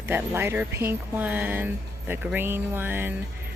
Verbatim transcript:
that lighter pink one, the green one,